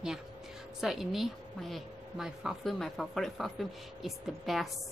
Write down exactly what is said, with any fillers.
Yeah, so ini my my perfume, my favorite perfume is the best